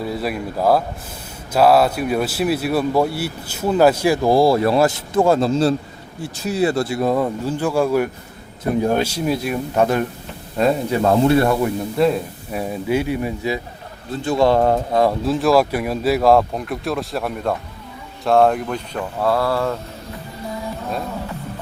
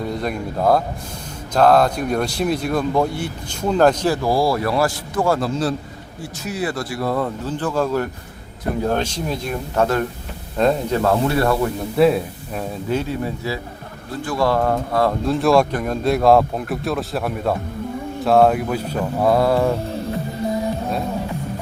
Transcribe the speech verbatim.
예정입니다. 자, 지금 열심히 지금 뭐 이 추운 날씨에도 영하 십 도가 넘는 이 추위에도 지금 눈 조각을 지금 열심히 지금 다들 예, 이제 마무리를 하고 있는데 예, 내일이면 이제 눈 조각 아, 눈 조각 경연대회가 본격적으로 시작합니다. 자, 여기 보십시오. 아, 예?